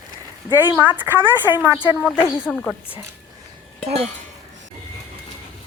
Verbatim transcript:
যেই মাছ খাবে সেই মাছের মধ্যে হিসুন করছে।